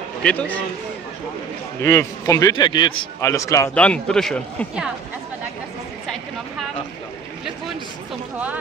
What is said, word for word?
Geht es? Nö, vom Bild her geht's. Alles klar. Dann, bitteschön. Ja, erstmal danke, dass Sie sich die Zeit genommen haben. Glückwunsch zum Tor.